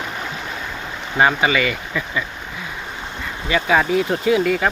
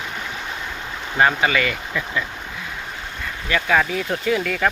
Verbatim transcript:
น้ำทะเลบรรยากาศดีสดชื่นดีครับ